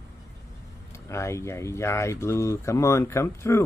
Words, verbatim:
Ay, ay, ay, Blue. Come on, come through.